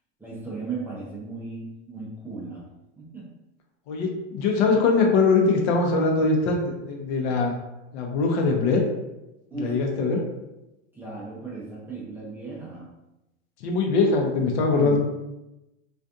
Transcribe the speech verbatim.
La historia me parece muy, muy cool, ¿no? Oye, yo, ¿sabes cuál me acuerdo ahorita que estábamos hablando de estas, de, de- de la, la bruja de Blair? ¿La Uf, llegaste a ver? claro, pero esa película es vieja. Sí, muy vieja, me estaba acordando.